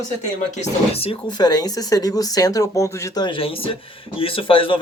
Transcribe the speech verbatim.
Você tem uma questão de circunferência, você liga o centro ao ponto de tangência, e isso faz